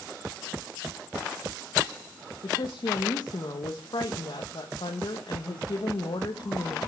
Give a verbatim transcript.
Because Giannissimo was frightened at that thunder and had given the order to move.